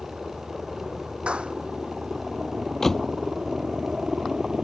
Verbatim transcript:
(no speech)